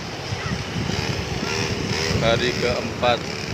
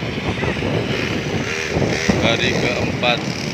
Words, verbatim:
Hari keempat